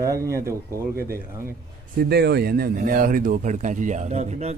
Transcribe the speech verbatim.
आ गई तो खोल के दे देंगे सीधे हो जाते होंगे आखिरी दो फड़कों च जा